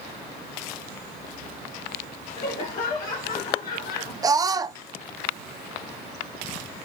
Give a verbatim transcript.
(no speech)